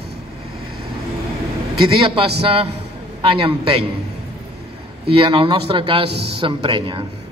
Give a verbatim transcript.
Qui dia passa, any empeny, i en el nostre cas s'emprenya.